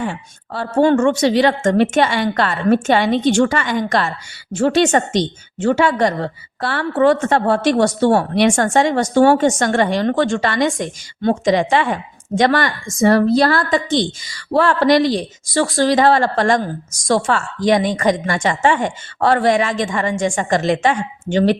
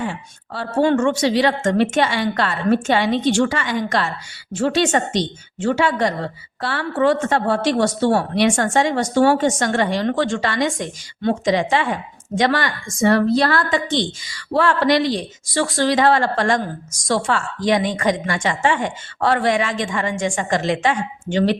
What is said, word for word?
है और पूर्ण रूप से विरक्त मिथ्या अहंकार, मिथ्या यानी कि झूठा अहंकार, झूठी शक्ति, झूठा गर्व, काम, क्रोध तथा भौतिक वस्तुओं यानी सांसारिक वस्तुओं के संग्रह है उनको जुटाने से मुक्त रहता है। जमा यहाँ तक कि वह अपने लिए सुख सुविधा वाला पलंग, सोफा यह नहीं खरीदना चाहता है और वैराग्य धारण जैसा कर लेता है। जो